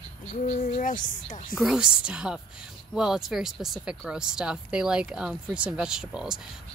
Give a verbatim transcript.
Gross stuff. Gross stuff. Well, it's very specific gross stuff. They like um, fruits and vegetables.